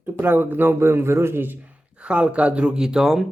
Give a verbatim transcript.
Tu pragnąłbym wyróżnić Hulka, drugi tom.